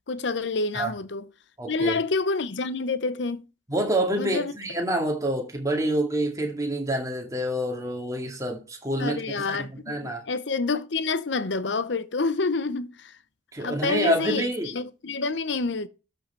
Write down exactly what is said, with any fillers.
कुछ अगर लेना हाँ। हो तो। पर ओके। लड़कियों को नहीं जाने देते थे। वो तो अभी भी मतलब, ऐसा ही है ना, वो तो कि बड़ी हो गई फिर भी नहीं जाने देते, और वही सब स्कूल में अरे तो ऐसा ही यार, होता है ना। ऐसे दुखती नस मत दबाओ फिर तुम। क्यों अब नहीं, पहले से अभी ही भी। ऐसे फ्रीडम ही नहीं मिलती।